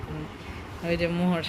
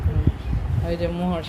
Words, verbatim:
ওই যে মোহর